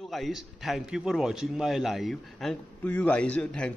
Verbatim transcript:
So guys, thank you for watching my live, and to you guys, thank